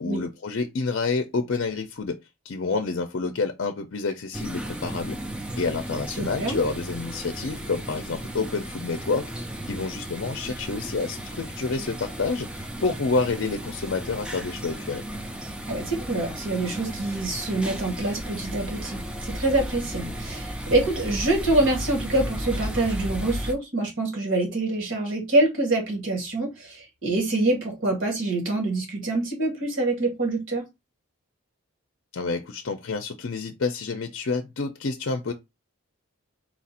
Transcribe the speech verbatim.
ou Oui. le projet INRAE Open Agri-Food, qui vont rendre les infos locales un peu plus accessibles et comparables. Et à l'international, tu vas avoir des initiatives comme par exemple Open Food Network, qui vont justement chercher aussi à structurer ce partage pour pouvoir aider les consommateurs à faire des choix éclairés. Ah bah, c'est cool alors, s'il y a des choses qui se mettent en place petit à petit. C'est très appréciable. Bah, écoute, je te remercie en tout cas pour ce partage de ressources. Moi, je pense que je vais aller télécharger quelques applications et essayer, pourquoi pas, si j'ai le temps, de discuter un petit peu plus avec les producteurs. Ah bah écoute, je t'en prie, hein, surtout n'hésite pas si jamais tu as d'autres questions à me poser.